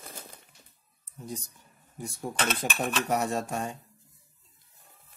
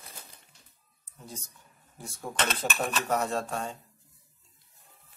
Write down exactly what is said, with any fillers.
जिस जिसको खड़ी शक्कर भी कहा जाता है।